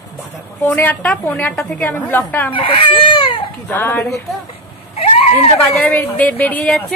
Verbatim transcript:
পৌনে আটটা পৌনে আটটা থেকে আমি ব্লগটা আরম্ভ করছি। আর ইন্দ্র বাজারে বেরিয়ে যাচ্ছে।